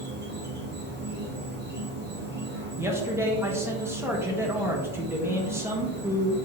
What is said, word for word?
Yesterday, I sent a sergeant at arms to demand some food